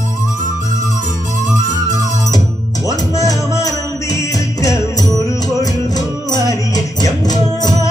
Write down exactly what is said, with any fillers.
ஒன்ன மறந்திருக்க ஒரு பொழுதும் அடியே எம்மா